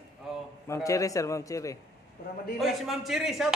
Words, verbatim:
Oh. Ma'am Cherry, sir, Ma'am Cherry. Para madili. Oy, si Ma'am Cherry, shout